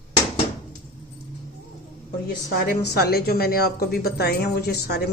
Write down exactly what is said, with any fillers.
और ये सारे मसाले जो मैंने आपको भी बताए हैं, वो ये सारे